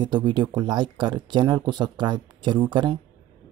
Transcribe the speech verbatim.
तो वीडियो को लाइक कर चैनल को सब्सक्राइब जरूर करें।